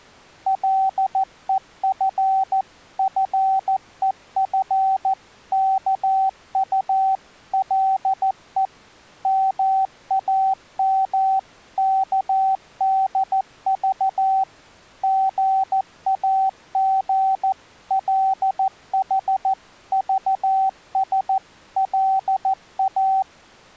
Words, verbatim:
(no speech)